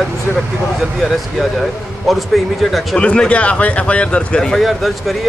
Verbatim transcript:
दूसरे व्यक्ति को भी जल्दी अरेस्ट किया जाए और उस पर इमीडिएट एक्शन। पुलिस ने क्या एफ आई आर दर्ज करी? एफ आई आर दर्ज करी